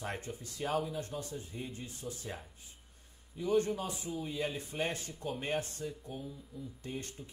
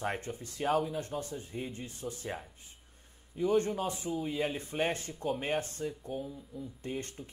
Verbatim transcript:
site oficial e nas nossas redes sociais. E hoje o nosso I L Flash começa com um texto que